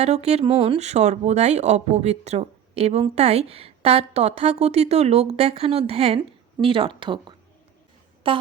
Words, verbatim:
প্রচারকের মন সর্বদাই অপবিত্র এবং তাই তার তথাকথিত লোক দেখানো ধ্যান নিরর্থক।